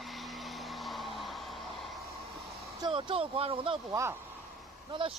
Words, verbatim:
这个这个宽容那不宽，那它。